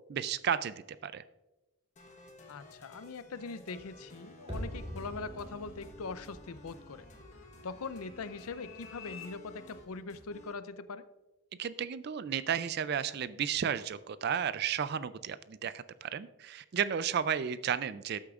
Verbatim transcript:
বেশ কাজে দিতে পারে। আচ্ছা, আমি একটা জিনিস দেখেছি, অনেকেই খোলামেলা কথা বলতে একটু অস্বস্তি বোধ করে। তখন নেতা হিসেবে কিভাবে নিরাপদ একটা পরিবেশ তৈরি করা যেতে পারে? এক্ষেত্রে কিন্তু নেতা হিসাবে আসলে বিশ্বাসযোগ্যতা আর সহানুভূতি আপনি দেখাতে পারেন, যেন সবাই জানেন যে